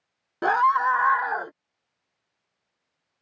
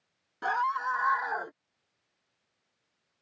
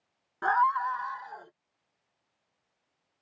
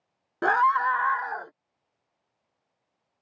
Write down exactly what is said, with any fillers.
Ah!